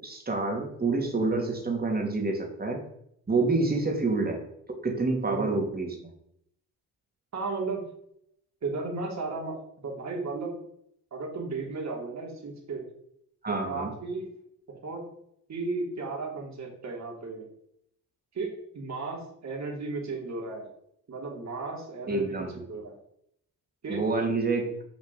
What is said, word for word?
Star पूरे solar system को energy दे सकता है, वो भी इसी से फ्यूल्ड है, तो कितनी पावर होगी इसमें। हाँ मतलब इधर ना सारा म- ब- भाई मतलब अगर तुम डीप में जाओगे ना इस चीज के, तो हाँ हाँ। काफी बहुत ही प्यारा कंसेप्ट है यहाँ पे कि मास एनर्जी में चेंज हो रहा है। मतलब मास एनर्जी में एकदम चेंज हो रहा है कि वो वाली जो एक